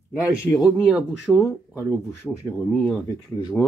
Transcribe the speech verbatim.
Là, j'ai remis un bouchon. Enfin, le bouchon, j'ai remis avec le joint.